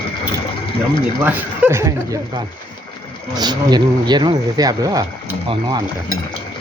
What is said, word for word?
เดี๋ยวมันเย็นวันเย็นก่อนเย็นเย็นมันจะแซ่บเด้อเอานอนกัน